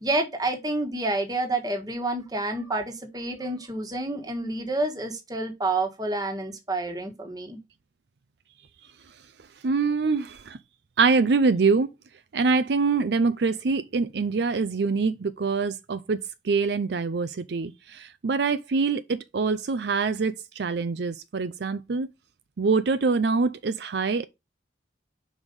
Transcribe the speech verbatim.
Yet, I think the idea that everyone can participate in choosing in leaders is still powerful and inspiring for me. Mm, I agree with you. And I think democracy in India is unique because of its scale and diversity. But I feel it also has its challenges. For example, voter turnout is high